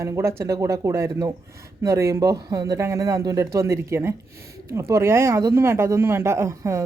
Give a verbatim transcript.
ഞാനും കൂടെ അച്ഛൻ്റെ കൂടെ കൂടായിരുന്നു എന്ന് പറയുമ്പോൾ എന്നിട്ട് അങ്ങനെ നന്ദുവിൻ്റെ അടുത്ത് വന്നിരിക്കുകയാണ്. അപ്പോൾ പറയാം അതൊന്നും വേണ്ട അതൊന്നും വേണ്ട